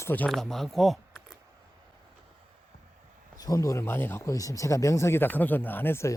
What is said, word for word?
도 저보다 많고 좋은 돌을 많이 갖고 있습니다. 제가 명석이다 그런 소리는 안 했어요.